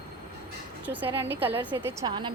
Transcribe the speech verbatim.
చూసారా అండి, కలర్స్ అయితే చాలా